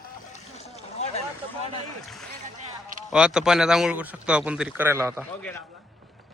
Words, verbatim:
आता पाण्यात आंघोळ करू शकतो आपण तरी करायला आता.